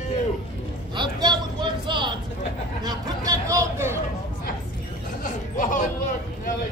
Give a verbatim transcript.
I've dealt with worse odds. Now put that gold down. Whoa, look.